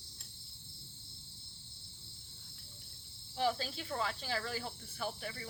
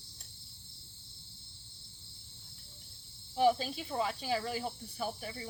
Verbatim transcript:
Well, thank you for watching. I really hope this helped everyone.